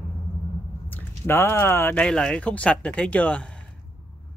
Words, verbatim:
Đó, đây là cái khúc sạch này, thấy chưa?